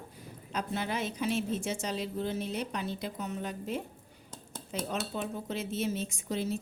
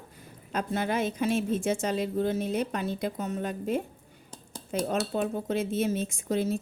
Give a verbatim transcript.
আপনারা এখানে ভিজা চালের গুঁড়ো নিলে পানিটা কম লাগবে, তাই অল্প অল্প করে দিয়ে মিক্স করে নিচ্ছি।